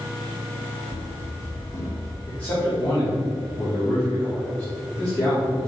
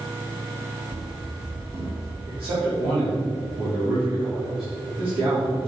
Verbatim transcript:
Except it wanted what the roof could collect. This gallon